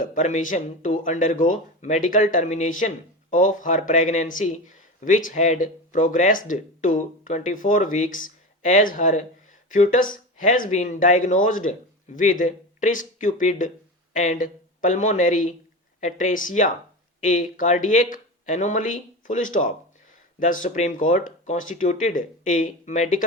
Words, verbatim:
permission to undergo medical termination of her pregnancy, which had progressed to twenty-four weeks, as her fetus has been diagnosed with tricuspid and pulmonary atresia, a cardiac anomaly, full stop. The Supreme Court constituted a medical